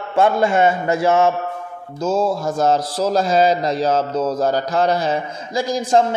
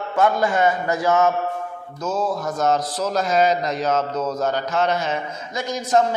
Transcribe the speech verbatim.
Perl है, नायाब दो हज़ार सोलह है, नायाब दो हज़ार अठारह है, लेकिन इन सब में